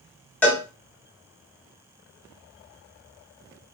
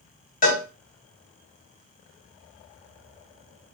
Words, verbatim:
(no speech)